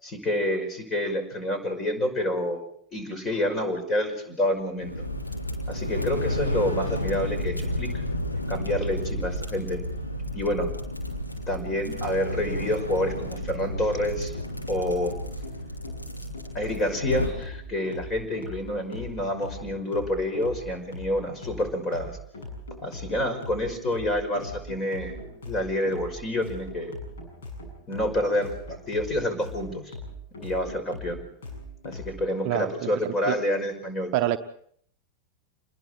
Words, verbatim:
sí que, sí que le terminaron perdiendo, pero inclusive llegaron a voltear el resultado en un momento. Así que creo que eso es lo más admirable que ha hecho Flick, cambiarle el chip a esta gente. Y bueno, también haber revivido jugadores como Ferran Torres o a Eric García, que la gente, incluyéndome a mí, no damos ni un duro por ellos y han tenido unas super temporadas. Así que nada, con esto ya el Barça tiene la liga del bolsillo, tiene que no perder partidos, tiene que hacer dos puntos y ya va a ser campeón. Así que esperemos claro, que la próxima temporada le gane el Español. Pero le,